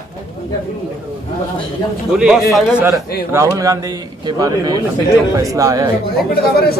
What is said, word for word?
बोलिए सर, राहुल गांधी के बारे में जो फैसला आया है